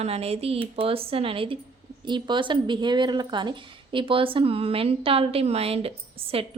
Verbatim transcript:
అనేది ఈ పర్సన్ అనేది ఈ పర్సన్ బిహేవియర్లో కానీ ఈ పర్సన్ మెంటాలిటీ మైండ్ సెట్